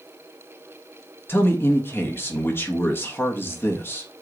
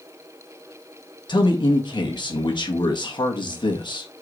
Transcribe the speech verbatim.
Tell me any case in which you were as hard as this,